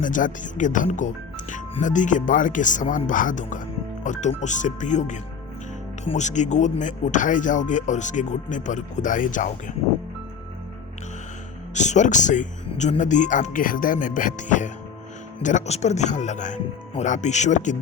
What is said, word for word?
न जातियों के धन को नदी के बाढ़ के समान बहा दूंगा और तुम उससे पियोगे। तुम उसकी गोद में उठाए जाओगे और उसके घुटने पर कुदाए जाओगे। स्वर्ग से जो नदी आपके हृदय में बहती है, जरा उस पर ध्यान लगाएं और आप ईश्वर की